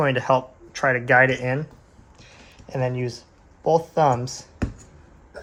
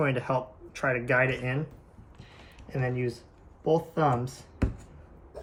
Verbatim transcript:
going to help try to guide it in, and then use both thumbs